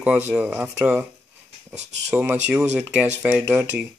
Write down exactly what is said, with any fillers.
because uh, after so much use it gets very dirty.